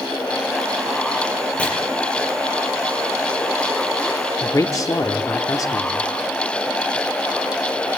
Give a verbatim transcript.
A great slaughter by Ascalon.